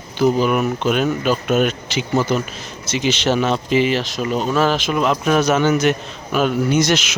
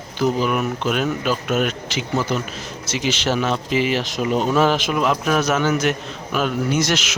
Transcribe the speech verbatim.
মৃত্যুবরণ করেন ডক্টরের ঠিক মতন চিকিৎসা না পেয়ে। আসলে ওনার আসলে আপনারা জানেন যে ওনার নিজস্ব